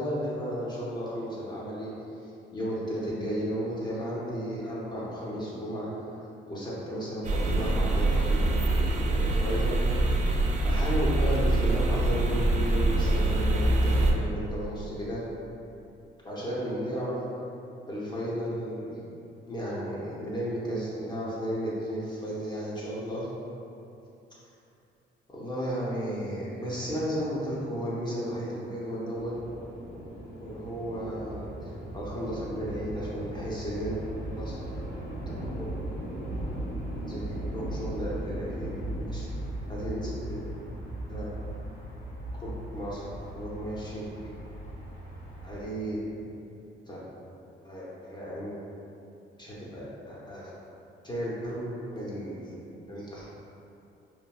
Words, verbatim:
هنبدأ إن شاء الله الرمز العملي يوم التلات الجاي دوت. هيبقى عندي أربع وخميس وجمعة وسبت مثلا تقريبا أربع أيام أسبوعيا. هحاول بقى في الأربع أيام دول كل يوم مثلا من ده ونص كده عشان نعرف الفاينل، يعني نلم كذا، نعرف نلم الاتنين في الفاينل يعني إن شاء الله. والله يعني بس يعني زي ما قلت لكم، هو الميزة الوحيدة في الجدول دوت إن هو هنخلص الباقيين عشان نحس إن خلاص تكون زي يوم شغل مش هتنزل خد مصر وماشي عليه. طيب يعني مش هتبقى شايل هم الامتحان.